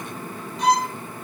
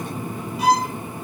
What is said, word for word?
(no speech)